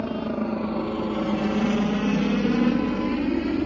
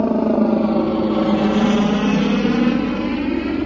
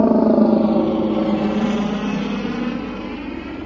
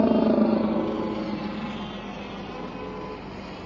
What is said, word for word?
(no speech)